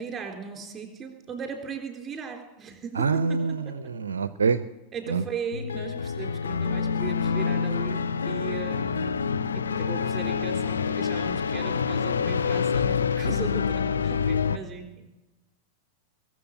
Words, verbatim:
Virar num sítio onde era proibido virar. Ah, ok. Então foi Ok. aí que nós percebemos que nunca mais podíamos virar ali e, eh, e que acabou por ser engraçado porque achávamos que era por causa de uma infração, não foi por causa do tráfego, mas enfim.